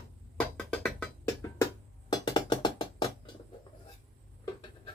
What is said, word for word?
(no speech)